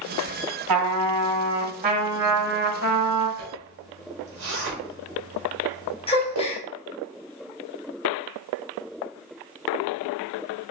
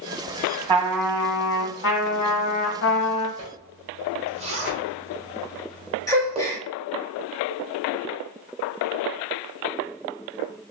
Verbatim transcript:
(no speech)